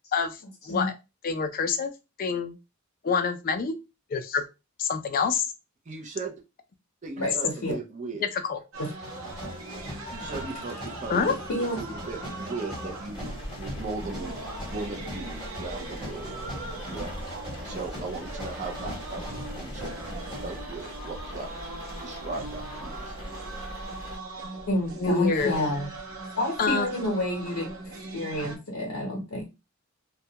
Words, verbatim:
of what? Being recursive? Being one of many? Yes. Or something else? You said that you right. felt a bit weird. Difficult. You said you felt, you felt huh? a bit weird that you was more than more than you around the world. Yeah. So I want to try to have that. I want to help you what that describe that. Weird. Yeah. I feel uh, in the way you'd experience it, I don't think.